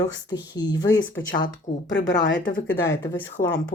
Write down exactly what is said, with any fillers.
стихій. Ви спочатку прибираєте, викидаєте весь хлам